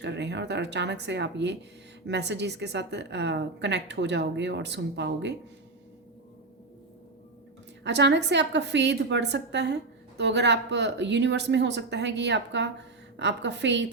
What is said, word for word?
कर रहे हैं और अचानक से आप ये मैसेजेस के साथ कनेक्ट हो जाओगे और सुन पाओगे। अचानक से आपका फेथ बढ़ सकता है, तो अगर आप यूनिवर्स में हो सकता है कि आपका आपका फेथ